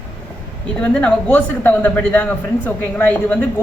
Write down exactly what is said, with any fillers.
இது வந்து நம்ம கோஸுக்கு தகுந்தபடி தாங்க ஃப்ரெண்ட்ஸ், ஓகேங்களா. இது வந்து